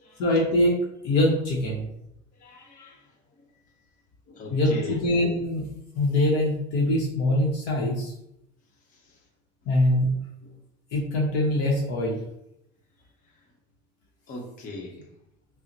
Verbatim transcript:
So I take young chicken. Young Okay. chicken, they when they be small in size and it contain less oil. Okay.